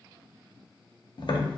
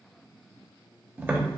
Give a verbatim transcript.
(no speech)